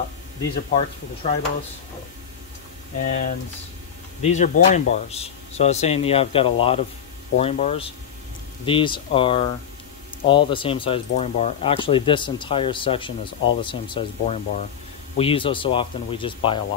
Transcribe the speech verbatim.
These are parts for the Tribos. And these are boring bars. So I was saying, yeah, I've got a lot of boring bars. These are all the same size boring bar. Actually, this entire section is all the same size boring bar. We use those so often, we just buy a lot.